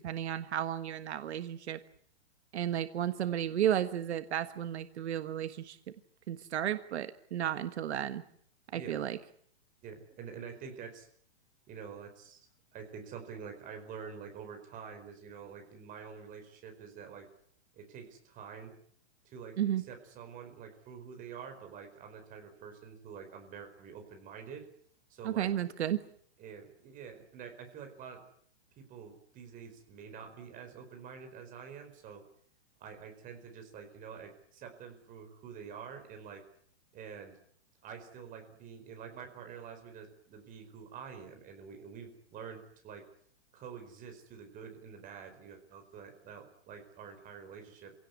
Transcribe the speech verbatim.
depending on how long you're in that relationship. And like once somebody realizes it, that's when like the real relationship can start, but not until then, I yeah. feel like. Yeah, and and I think that's, you know, that's, I think something like I've learned like over time is, you know, like in my own relationship is that like it takes time to like mm-hmm. accept someone like for who they are, but like I'm the type of person who like I'm very, very open-minded. So okay, like, that's good. And yeah, and I, I feel like a lot of people these days may not be as open-minded as I am, so I, I tend to just like, you know, accept them for who they are, and like, and I still like being, and like my partner allows me to, to be who I am, and we and we've learned to like coexist through the good and the bad, you know, that, that like our entire relationship.